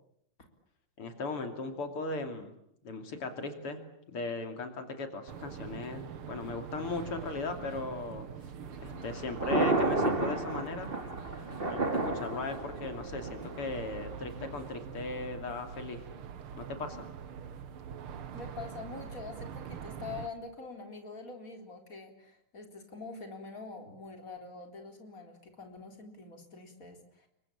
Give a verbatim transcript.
en este momento un poco de, mm, de música triste, de un cantante que todas sus canciones, bueno, me gustan mucho en realidad, pero este, siempre que me siento de esa manera, me gusta escucharlo a él porque, no sé, siento que triste con triste da feliz. ¿No te pasa? Me pasa mucho, hace poquito estaba hablando con un amigo de lo mismo, que este es como un fenómeno muy raro de los humanos, que cuando nos sentimos tristes